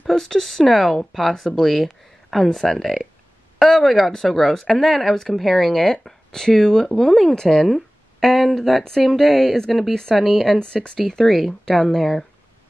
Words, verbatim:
Supposed to snow, possibly, on Sunday. Oh my god, so gross. And then I was comparing it to Wilmington, and that same day is going to be sunny and sixty-three down there.